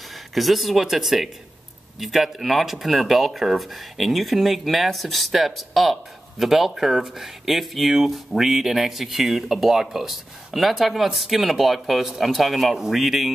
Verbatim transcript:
Because this is what's at stake. You've got an entrepreneur bell curve, and you can make massive steps up the bell curve if you read and execute a blog post. I'm not talking about skimming a blog post, I'm talking about reading